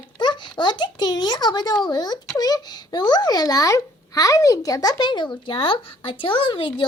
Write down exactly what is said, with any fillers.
Öğretip T V'ye abone olmayı unutmayın. Ve bu aralar her videoda ben olacağım. Açalım video.